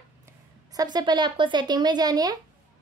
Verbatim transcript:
सबसे पहले आपको सेटिंग में जाने है।